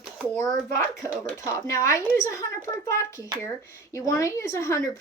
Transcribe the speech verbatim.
pour vodka over top. Now, I use one hundred proof vodka here. You want to use one hundred